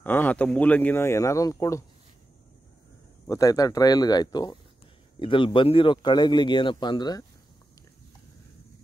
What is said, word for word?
ಹಾಂ ಅಥವಾ ಮೂಲಂಗಿನ ಏನಾರು ಒಂದು ಕೊಡು, ಗೊತ್ತಾಯ್ತಾ? ಟ್ರಯಲ್ಗಾಯಿತು. ಇದರಲ್ಲಿ ಬಂದಿರೋ ಕಳೆಗಳಿಗೆ ಏನಪ್ಪ ಅಂದರೆ